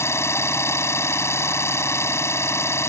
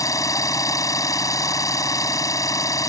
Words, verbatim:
(no speech)